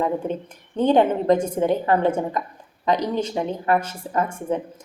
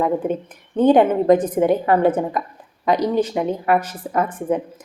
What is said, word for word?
ಆಗುತ್ತದೆ. ನೀರನ್ನು ವಿಭಜಿಸಿದರೆ ಆಮ್ಲಜನಕ, ಇಂಗ್ಲೀಷ್ನಲ್ಲಿ ಆಕ್ಸಿಸ್ ಆಕ್ಸಿಜನ್.